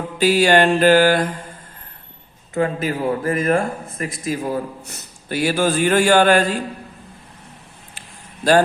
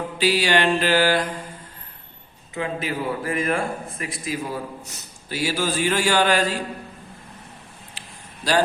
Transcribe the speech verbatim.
forty and twenty-four, there is a sixty-four, तो ये तो जीरो ही आ रहा है जी।